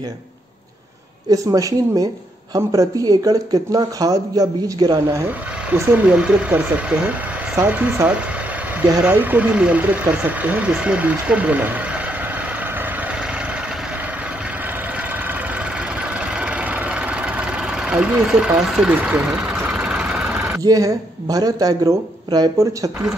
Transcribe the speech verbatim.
है। इस मशीन में हम प्रति एकड़ कितना खाद या बीज गिराना है उसे नियंत्रित कर सकते हैं, साथ ही साथ गहराई को भी नियंत्रित कर सकते हैं जिसमें बीज को बोना है। आइए इसे पास से देखते हैं। ये है भरत एग्रो, रायपुर, छत्तीसगढ़।